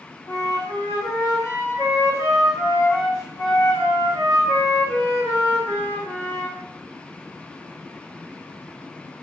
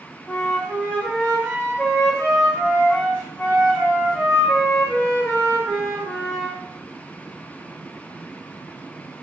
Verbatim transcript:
(no speech)